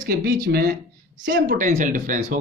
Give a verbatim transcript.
के बीच में same potential difference होगा।